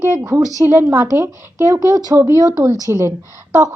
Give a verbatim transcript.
কে ঘুরছিলেন মাঠে, কেউ কেউ ছবিও তুলছিলেন। তখন